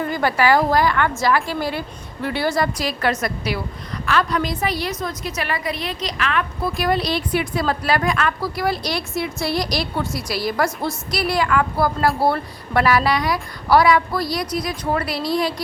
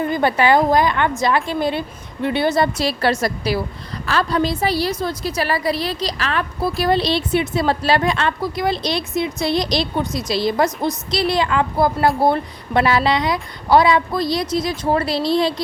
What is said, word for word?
भी बताया हुआ है, आप जाके मेरे वीडियोस आप चेक कर सकते हो। आप हमेशा ये सोच के चला करिए कि आपको केवल एक सीट से मतलब है, आपको केवल एक सीट चाहिए, एक कुर्सी चाहिए, बस उसके लिए आपको अपना गोल बनाना है और आपको ये चीज़ें छोड़ देनी है कि